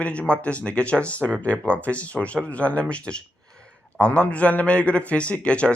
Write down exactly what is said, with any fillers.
birinci maddesinde geçersiz sebeple yapılan fesih sonuçları düzenlenmiştir. Alınan düzenlemeye göre fesih geçersiz